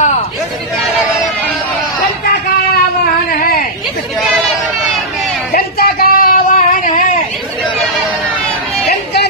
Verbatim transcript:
जनता का आह्वान है, जनता का आह्वान है, जनता